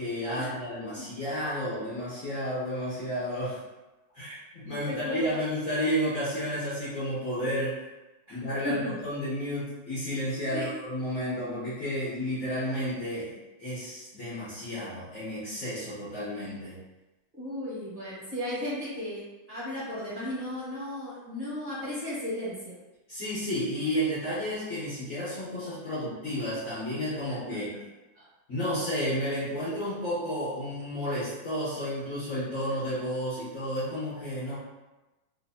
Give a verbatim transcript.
Eh, ah, demasiado, demasiado, demasiado. Me gustaría, me gustaría en ocasiones así como poder darle al botón de mute y silenciarlo por un momento, porque es que literalmente es demasiado, en exceso totalmente. Uy, bueno, sí, hay gente que habla por demás y no, no, no aprecia el silencio. Sí, sí, y el detalle es que ni siquiera son cosas productivas, también es como que, no sé, me lo encuentro un poco molestoso, incluso el tono de voz y todo, es como que no.